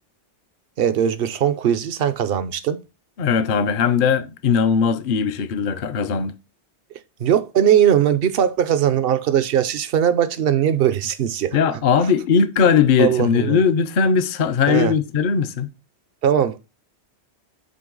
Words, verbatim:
Evet Özgür, son quiz'i sen kazanmıştın. Evet abi, hem de inanılmaz iyi bir şekilde ka- kazandım. Yok be, ne inanılmam, bir farkla kazandın arkadaş ya. Siz Fenerbahçeliler niye böylesiniz ya? Ya abi, ilk Allah galibiyetimdi. Allah. Lü- Lütfen bir sa- saygı He, gösterir misin? tamam.